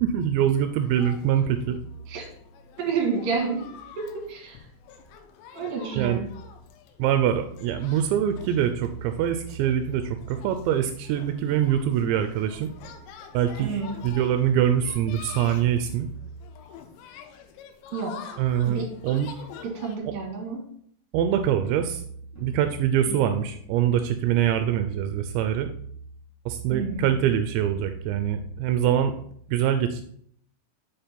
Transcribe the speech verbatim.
Yozgat'ı belirtmen peki? Gel. Öyle düşünüyorum. Yani var var. Yani Bursa'daki de çok kafa, Eskişehir'deki de çok kafa. Hatta Eskişehir'deki benim YouTuber bir arkadaşım. Belki hmm. videolarını görmüşsündür. Saniye ismi. Yok. Ee, bir, on, bir tanıdık geldi ama. Onda kalacağız. Birkaç videosu varmış. Onun da çekimine yardım edeceğiz vesaire. Aslında hmm. kaliteli bir şey olacak yani. Hem zaman güzel geç